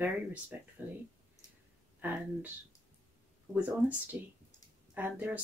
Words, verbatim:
very respectfully and with honesty. And there are